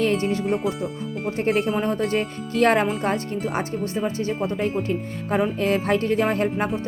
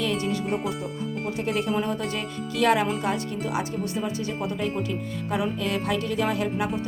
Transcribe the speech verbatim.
এই জিনিসগুলো করতো। উপর থেকে দেখে মনে হতো যে কী আর এমন কাজ, কিন্তু আজকে বুঝতে পারছি যে কতটাই কঠিন। কারণ ভাইটি যদি আমার হেল্প না করতো